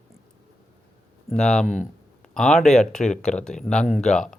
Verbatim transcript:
நாம் ஆடை அற்றிருக்கிறது, நங்கா.